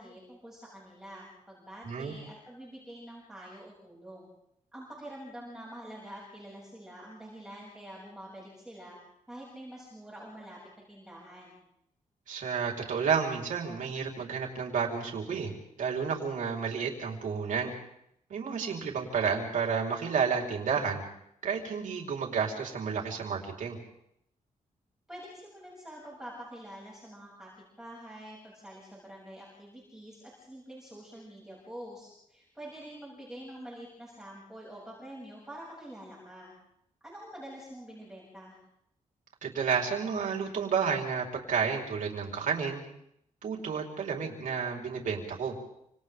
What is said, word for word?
mensahe tungkol sa kanila, Hmm, pagbati at pagbibigay ng payo o tulong. Ang pakiramdam na mahalaga at kilala sila ang dahilan kaya bumabalik sila kahit may mas mura o malapit na tindahan. sa totoo lang, minsan mahirap maghanap ng bagong suki, eh, lalo na kung ah, maliit ang puhunan. May mga simple bang paraan para makilala ang tindahan kahit hindi gumagastos ng malaki sa marketing? Pwedeng simulan sa pagpapakilala sa mga kapitbahay, pagsali sa barangay activities at simpleng social media posts. Pwede rin magbigay ng maliit na sample o papremyo para makilala ka. Ano ang madalas mong binibenta? Kadalasan mga lutong bahay na pagkain tulad ng kakanin, puto at palamig na binibenta ko.